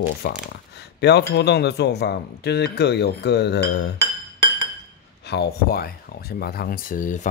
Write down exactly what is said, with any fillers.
做法啦，不要戳洞的做法就是各有各的好坏。好，我先把汤匙放。